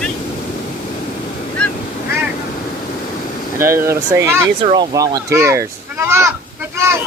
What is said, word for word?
Another little saying, these are all volunteers.